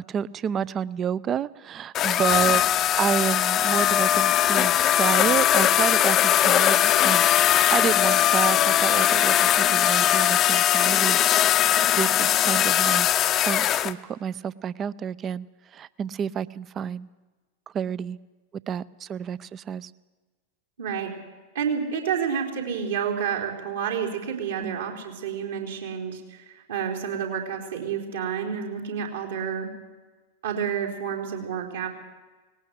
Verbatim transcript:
too too much on yoga, but I am more than open to try it. I tried it back in college, and I did one class. I felt like it wasn't something I was doing anything, so maybe this is kind of my point to put myself back out there again and see if I can find clarity with that sort of exercise. Right. And it doesn't have to be yoga or Pilates. It could be other Mm, options. So you mentioned uh, some of the workouts that you've done and looking at other other forms of workout.